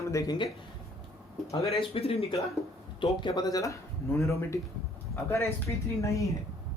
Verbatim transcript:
में देखेंगे। अगर एस पी थ्री निकला तो क्या पता चला, नॉन एरोमेटिक। अगर एस पी थ्री नहीं है